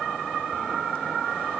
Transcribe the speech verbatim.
(no speech)